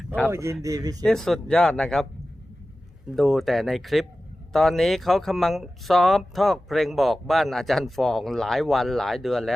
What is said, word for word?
ครับยินดีพิเศษนี่สุดยอดนะครับดูแต่ในคลิปตอนนี้เขากำลังซ้อมทอกเพลงบอกบ้านอาจารย์ฟองหลายวันหลายเดือนแล้ว